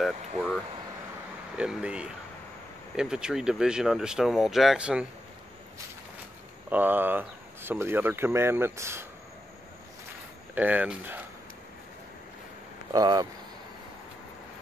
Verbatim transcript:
that were in the infantry division under Stonewall Jackson. Uh, some of the other commandments, and uh,